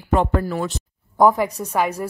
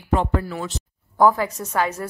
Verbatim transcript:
proper notes of exercises